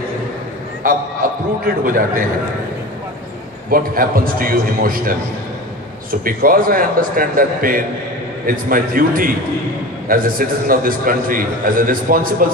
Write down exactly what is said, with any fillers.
आप uprooted हो जाते हैं. What happens to you emotionally? So because I understand that pain, it's my duty as a citizen of this country, as a responsible